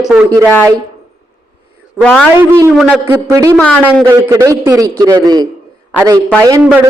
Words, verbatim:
போகிறாய். வாழ்வில் உனக்கு பிடிமானங்கள் கிடைத்திருக்கிறது, அதை பயன்படுத்த